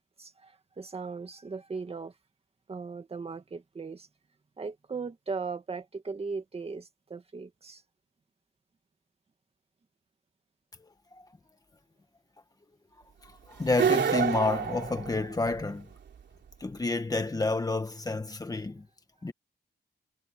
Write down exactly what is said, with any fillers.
the sounds, the feel of uh, the marketplace. I could uh, practically taste the figs. That is the mark of a great writer, to create that level of sensory